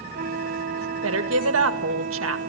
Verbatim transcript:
Better give it up, old chap.